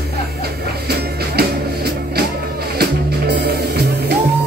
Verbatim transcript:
(no speech)